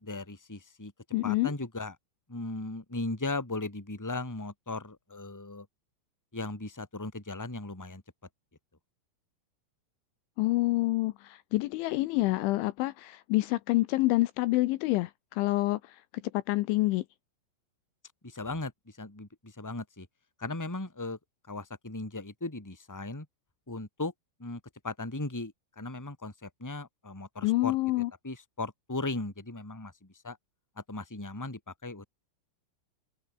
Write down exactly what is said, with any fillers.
Dari sisi Mhm. kecepatan juga, mmm, Ninja boleh dibilang motor, eee, yang bisa turun ke jalan yang lumayan cepet gitu. Oh, jadi dia ini ya, eee, apa, bisa kenceng dan stabil gitu ya, kalau kecepatan tinggi? Bisa banget, bisa bi bisa banget sih. Karena memang, eee, Kawasaki Ninja itu didesain untuk, mmm, kecepatan tinggi. Karena memang konsepnya, eee, motor sport gitu ya, Oh. tapi sport touring. Jadi memang masih bisa atau masih nyaman dipakai ut